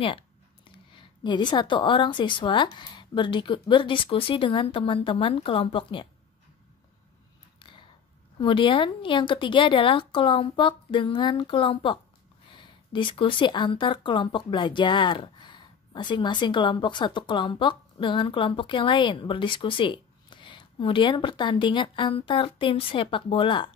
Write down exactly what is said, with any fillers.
Ya. Jadi satu orang siswa berdiskusi dengan teman-teman kelompoknya. Kemudian yang ketiga adalah kelompok dengan kelompok. Diskusi antar kelompok belajar. Masing-masing kelompok satu kelompok dengan kelompok yang lain berdiskusi. Kemudian pertandingan antar tim sepak bola.